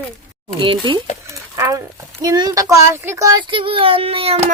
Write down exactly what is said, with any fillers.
ఏంటి ఇంత costly costly ఉన్నాయమ్మా?